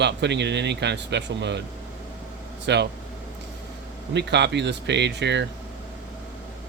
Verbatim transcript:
without putting it in any kind of special mode. So let me copy this page here.